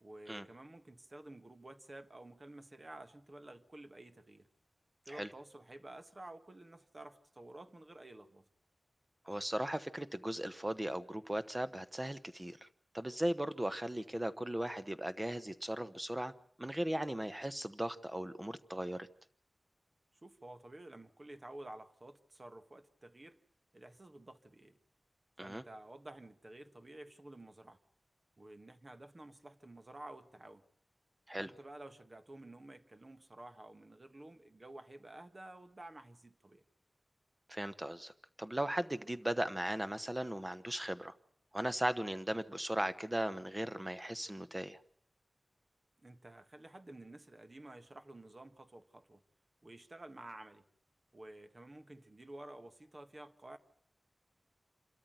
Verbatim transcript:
إمم. وكمان ممكن تستخدم جروب واتساب او مكالمة سريعة عشان تبلغ الكل بأي تغيير. كده حلو. التواصل هيبقى اسرع وكل الناس هتعرف التطورات من غير اي لخبطة. هو الصراحة فكرة الجزء الفاضي أو جروب واتساب هتسهل كتير. طب إزاي برضو أخلي كده كل واحد يبقى جاهز يتصرف بسرعة من غير يعني ما يحس بضغط أو الأمور اتغيرت؟ شوف، هو طبيعي لما الكل يتعود على خطوات التصرف وقت التغيير الاحساس بالضغط بيقل. امم. فانت وضح ان التغيير طبيعي في شغل المزرعة، وان احنا هدفنا مصلحة المزرعة والتعاون. حلو. فانت بقى لو شجعتهم ان هم يتكلموا بصراحة او من غير لوم الجو هيبقى اهدى والدعم هيزيد طبيعي. فهمت قصدك. طب لو حد جديد بدأ معانا مثلا وما عندوش خبرة، وأنا أساعده إنه يندمج بسرعة كده من غير ما يحس إنه تايه؟ انت خلي حد من الناس القديمة يشرح له النظام خطوة بخطوة ويشتغل معاه عملي. وكمان ممكن تديله ورقة بسيطة فيها القواعد